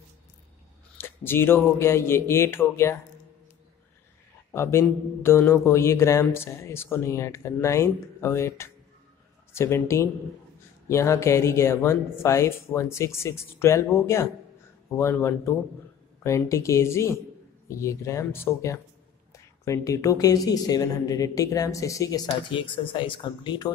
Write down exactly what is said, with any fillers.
Zero हो गया, ये एट हो गया। अब इन दोनों को, ये ग्राम्स है, इसको नहीं ऐड कर, नाइन और एट सेवेंटीन, यहाँ कैरी गया one, five one six six twelve हो गया, वन वन टू ट्वेंटी के जी, ये ग्राम्स हो गया, ट्वेंटी टू के जी सेवन हंड्रेड एट्टी ग्राम्स। इसी के साथ ये एक्सरसाइज कंप्लीट हो